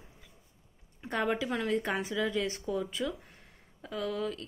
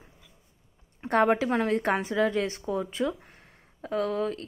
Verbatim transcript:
కాబట్టి మనం ఇది కన్సిడర్ చేసుకోవచ్చు.